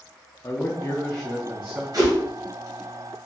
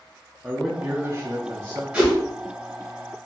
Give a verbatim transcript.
I went near the ship and sat there.